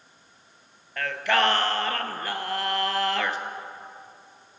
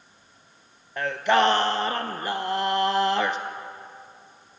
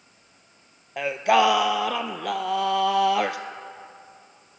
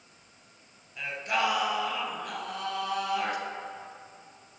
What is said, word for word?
Oh God, I'm lost.